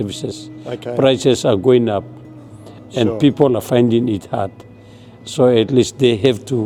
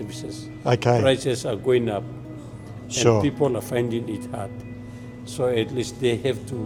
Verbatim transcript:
services. Okay. Prices are going up and sure. people are finding it hard. So at least they have to